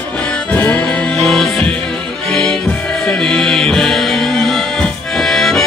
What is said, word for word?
music in Salina.